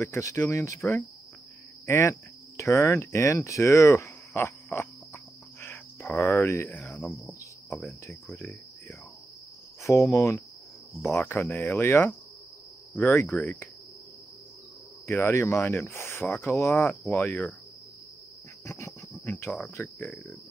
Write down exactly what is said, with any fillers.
The Castilian Spring, and turned into party animals of antiquity. Yeah. Full moon Bacchanalia, very Greek. Get out of your mind and fuck a lot while you're intoxicated.